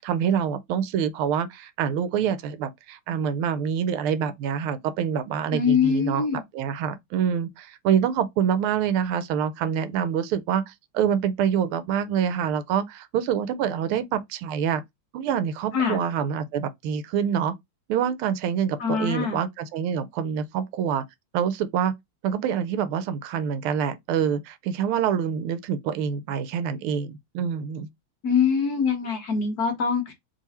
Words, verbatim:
ทำให้เราอะต้องซื้อ เพราะว่า อ่า ลูกก็อยากจะแบบ อ่า เหมือนหม่ามี่ หรืออะไรแบบเนี้ยค่ะ ก็เป็นแบบว่าอะอไืรดี ๆ เนาะ แบม บเนี้ยค่ะ อืม วันนี้ต้องขอบคุณมาก ๆ เลยนะคะ สำหรับคำแนะนำ รู้สึกว่า เออ มันเป็นประโยชน์มาก ๆ เลยค่ะ แล้วก็รู้สึกว่า ถ้าเผื่อเราได้ปรับใช้อะ ทุกอย่างในครอบค่ครัวะ อะค่ะ มันอาจจะแบบดีขึ้นเนาะ ไม่ว่าการใช้เงินกับอตัวเอง หรือว่าา การใช้เงินกับคนในครอบครัว เรารู้สึกว่า มันก็เป็นอะไรที่แบบว่าสำคัญเหมือนกันแหละ เออ เพียงแค่ว่าเราลืมนึกถึงตัวเองไปแค่นั้นเอง อือฮึ อืม ยังไงอันนี้ก็ต้อง